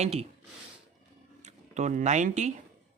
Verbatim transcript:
ninety, तो ninety